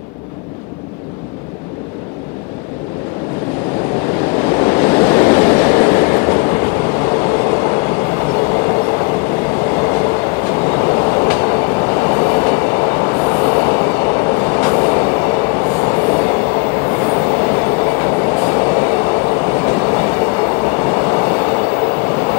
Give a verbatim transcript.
(no speech)